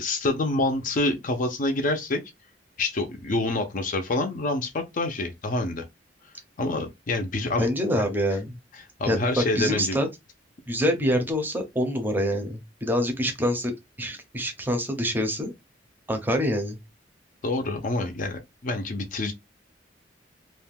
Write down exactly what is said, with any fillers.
Stadın mantığı kafasına girersek işte o yoğun atmosfer falan Rams Park daha şey daha önde. Ama yani bir abi, Bence de abi yani. abi Yani her bak şeyden bizim önce stat güzel bir yerde olsa on numara yani. Bir de azıcık ışıklansa, ışık- ışıklansa dışarısı akar yani. doğru ama yani bence bitir